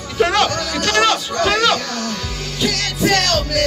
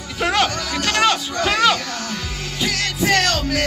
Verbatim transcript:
Turn it up. Turn it up. Turn it up. Can't tell me.